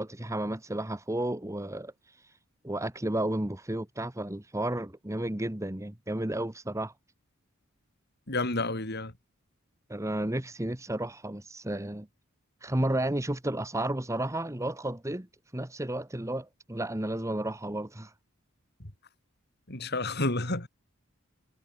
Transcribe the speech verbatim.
في حمامات سباحة فوق و... وأكل بقى أوبن بوفيه وبتاع، فالحوار جامد جدا يعني، جامد أوي بصراحة. جامدة أوي دي يعني. أنا نفسي نفسي أروحها، بس آه، آخر مرة يعني شفت الأسعار بصراحة اللي هو اتخضيت، وفي نفس الوقت اللي هو لا أنا لازم أروحها برضه. إن شاء الله.